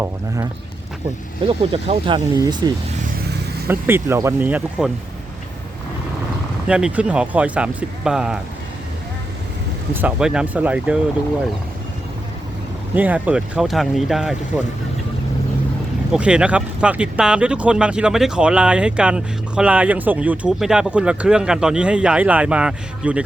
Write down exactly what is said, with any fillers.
ต่อนะฮะคนแล้วก็ควรจะเข้าทางนี้สิมันปิดเหรอวันนี้ทุกคนเนี่ยมีขึ้นหอคอยสามสิบบาทมีสระว่ายน้ำสไลเดอร์ด้วยนี่ฮะเปิดเข้าทางนี้ได้ทุกคนโอเคนะครับฝากติดตามด้วยทุกคนบางทีเราไม่ได้ขอไลน์ให้กันขอไลน์ยังส่ง YouTube ไม่ได้เพราะคนละเครื่องกันตอนนี้ให้ย้ายไลน์มาอยู่ใน